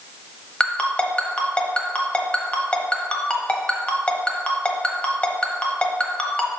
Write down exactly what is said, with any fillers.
(no speech)